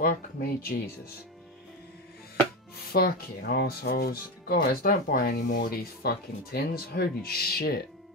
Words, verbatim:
Fuck me, Jesus. Fucking assholes. Guys, don't buy any more of these fucking tins. Holy shit.